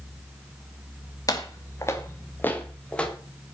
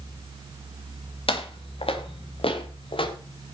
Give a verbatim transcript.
(no speech)